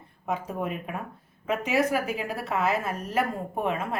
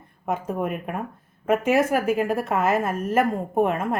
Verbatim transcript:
വറുത്ത് കോരിയെടുക്കണം. പ്രത്യേകം ശ്രദ്ധിക്കേണ്ടത് കായ നല്ല മൂപ്പ് വേണം,